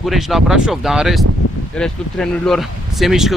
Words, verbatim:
București la Brașov, dar în rest, restul trenurilor se mișcă